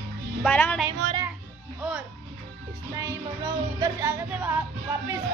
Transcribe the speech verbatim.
बारह का टाइम हो रहा है और इस टाइम हम लोग उधर से आ गए थे वापस।